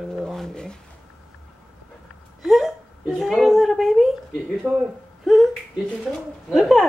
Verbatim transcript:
The laundry. Is that your little baby? Get your toy. Get your toy. No. Luca.